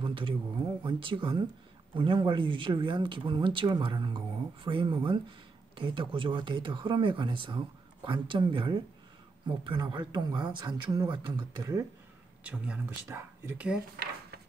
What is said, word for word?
기본틀이고, 원칙은 운영관리 유지를 위한 기본 원칙을 말하는 거고, 프레임워크는 데이터 구조와 데이터 흐름에 관해서 관점별 목표나 활동과 산출물 같은 것들을 정의하는 것이다. 이렇게